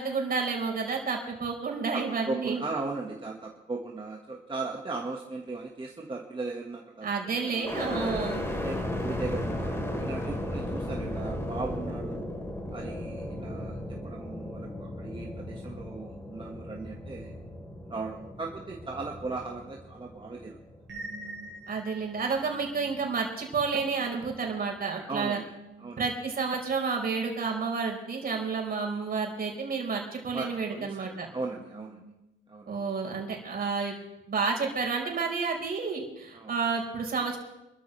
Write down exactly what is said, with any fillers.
ఉండాలేమో గదా! తప్పిపోకుండా ఇవన్నీ. తప్పిపోకుండా ఆ! అవునండి. చాలా తప్పిపోకుండా చొ చాలా అంటే అనౌన్స్‌మెంట్‌లు ఇవన్నీ చేస్తుంటారు. పిల్లలేదైనా అక్కడ తప్పిపోతే అదేలే. ఆ! అంటే గుడి దగ్గరనో ఇలాంటివి నేను చూస్తాను. ఇట్లా బాబున్నాడు అని ఇట్లా చెప్పడము, వాళ్ళకు అక్కడ ఈ ప్రదేశంలో ఉన్నాను రండి అంటే రావడము. కాకపోతే చాలా కోలాహలంగా చాలా బాగా జరుగుతుందండి. అదేలెండి. అదొక మీకు ఇంకా మర్చిపోలేని అనుభూతనమాట. అట్లా అవునండి. అవునండి. ప్రతి సంవత్సరం ఆ వేడుక అమ్మవారిది, జమలమ్మ అమ్మవారిదైతే మీరు మర్చిపోలేని మర్చిపోని వేడుకనమాట. సంఘటన. అవునండి. అవునండి. అవునండి. ఓహ్! అంటే ఆహ్, బా చెప్పారు. అంటే మరి అది అవును. ఆహ్, ఇప్పుడు సంవత్సరం